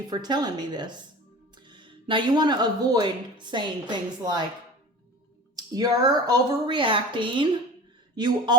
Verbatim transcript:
for telling me this. Now, you want to avoid saying things like, you're overreacting, you